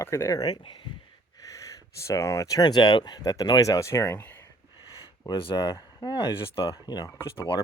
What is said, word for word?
fucker there, right? So it turns out that the noise I was hearing was uh, uh just the you know just the water